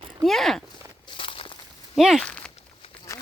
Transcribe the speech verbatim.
เนี่ยเนี่ย